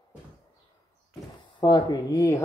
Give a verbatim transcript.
Fucking yeah.